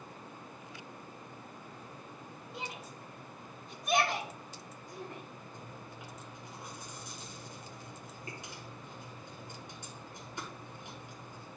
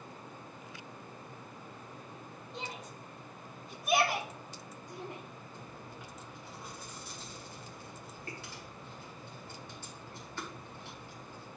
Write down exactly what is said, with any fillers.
(no speech)